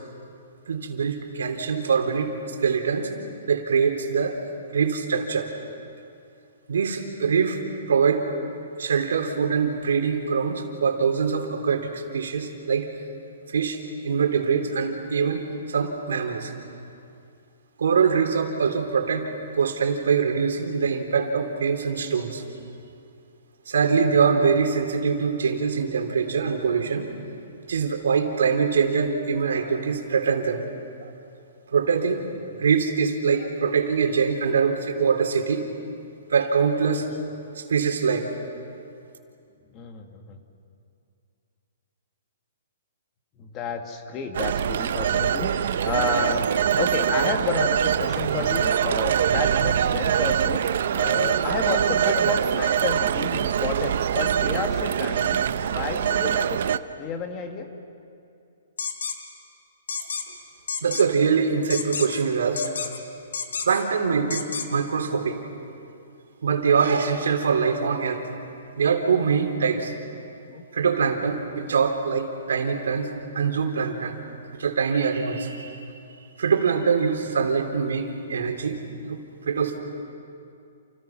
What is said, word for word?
which build calcium carbonate skeletons that creates the reef structure. These reefs provide shelter, food and breeding grounds for thousands of aquatic species like fish, invertebrates and even some mammals. Coral reefs also protect coastlines by reducing the impact of waves and stones. Sadly, they are very sensitive to changes in temperature and pollution, which is why climate change and human activities threaten them. Protecting reefs is like protecting a giant underwater city where countless species live. Mhm. That's great. That's really awesome. Uh, okay, I have one another question for you. Uh, that makes sense also. Uh, I have also heard about plants as being important, but they are so tiny. Why do they matter so? Do you have any idea? That's a really insightful question you asked. Plankton may be microscopic, but they are essential for life on Earth. There are two main types: phytoplankton, which are like tiny plants, and zooplankton, which are tiny animals. Phytoplankton use sunlight to make energy through photosynthesis.